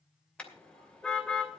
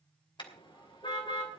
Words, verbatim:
(no speech)